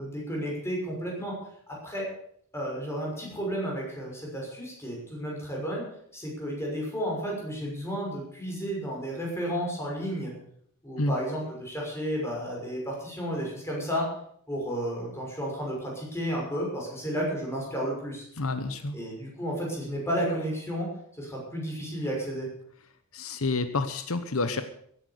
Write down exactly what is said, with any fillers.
déconnecter complètement. Après, heu, j'aurais un petit problème avec, heu, cette astuce qui est tout de même très bonne, c'est qu'il y a des fois, en fait, où j'ai besoin de puiser dans des références en ligne ou par Mmh. exemple de chercher, bah, des partitions et des choses comme ça pour, heu, quand je suis en train de pratiquer un peu, parce que c'est là que je m'inspire le plus Ouais, bien sûr. et du coup, en fait, si je n'ai pas la connexion, ce sera plus difficile d'y accéder. Ces partitions que tu dois cher